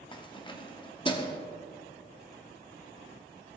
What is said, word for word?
(no speech)